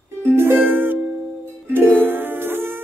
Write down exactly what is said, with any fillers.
(no speech)